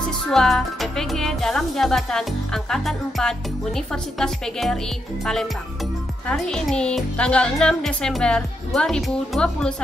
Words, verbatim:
Siswa P P G dalam jabatan Angkatan empat Universitas P G R I Palembang. Hari ini, tanggal enam Desember dua ribu dua puluh satu,